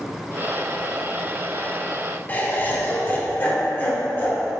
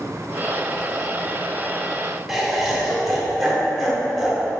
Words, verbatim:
(no speech)